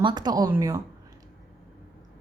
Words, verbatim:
da olmuyor.